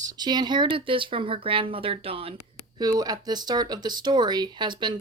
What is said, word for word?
She inherited this from her grandmother Dawn, who, at the start of the story, has been